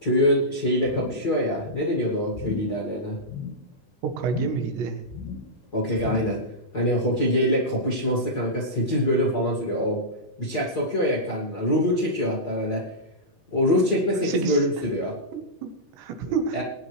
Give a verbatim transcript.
köyün şeyiyle kapışıyor ya. Ne deniyordu o köy liderlerine? Hokage miydi? Hokage aynen. Hani Hokage ile kapışması kanka sekiz bölüm falan sürüyor. O bıçak sokuyor ya karnına. Ruhu çekiyor hatta böyle. O ruh çekme sekiz Sekiz. bölüm sürüyor. Yani